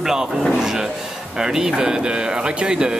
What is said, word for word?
Blanc Rouge, un livre, de, un recueil de